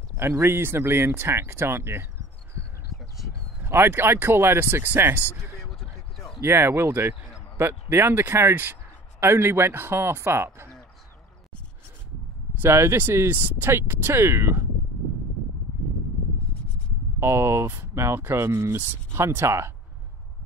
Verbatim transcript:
and reasonably intact, aren't you? I'd, I'd call that a success. Would you be able to pick it up? Yeah, will do. But the undercarriage only went half up. So this is take two of Malcolm's Hunter.